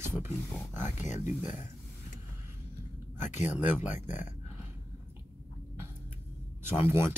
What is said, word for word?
for people. I can't do that. I can't live like that. So I'm going